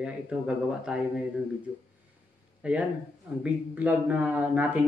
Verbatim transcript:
Kaya ito, gagawa tayo ngayon ng video. Ayan, ang big vlog na natin